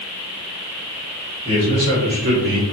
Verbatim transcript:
He has misunderstood me.